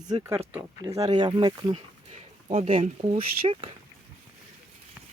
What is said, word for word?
з картоплі. Зараз я вмикну один кущик.